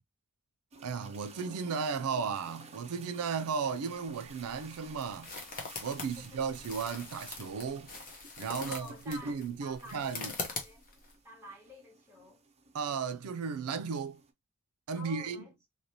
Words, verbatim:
哎呀，我最近的爱好啊，我最近的爱好，因为我是男生嘛，我比较喜欢打球，然后呢，哦，最近就看打哪一类的球？啊、就是篮球 哦，篮 N B A。